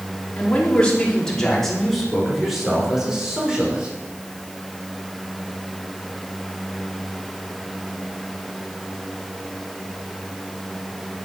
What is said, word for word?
And when you were speaking to Jackson, you spoke of yourself as a socialist.